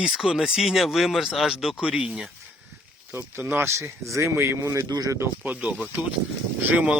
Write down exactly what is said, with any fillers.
Низько насіння вимерз аж до коріння. Тобто наші зими йому не дуже до вподоби. Тут жимолость